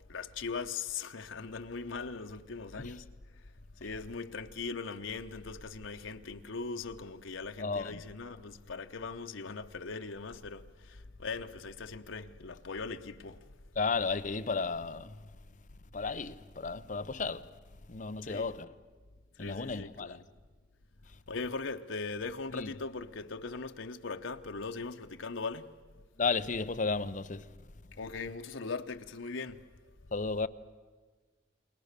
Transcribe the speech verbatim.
las Chivas andan muy mal en los últimos años. Sí, es muy tranquilo el ambiente, entonces casi no hay gente, incluso como que ya la gente oh. ya dice, no, pues para qué vamos y van a perder y demás, pero bueno, pues ahí está siempre el apoyo al equipo. Claro, hay que ir para para ir, para, para apoyar, no, no queda sí. otra, en las sí, buenas sí, y en las malas. Oye, Jorge, te dejo un ratito sí. porque tengo que hacer unos pendientes por acá, pero luego seguimos platicando, ¿vale? Dale, sí, después hablamos entonces. Ok, mucho saludarte, que estés muy bien. Saludos,